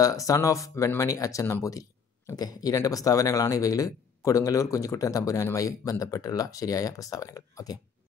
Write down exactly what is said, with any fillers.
Son of Venmony അച്ഛൻ Namboothiri. Okay, ഈ രണ്ട് പ്രസ്താവനകളാണ് ഇവയിൽ കൊടുങ്ങല്ലൂർ കുഞ്ഞിക്കുട്ടൻ തമ്പുരാനുമായി ബന്ധപ്പെട്ടുള്ള ശരിയായ പ്രസ്താവനകൾ. ഓക്കെ.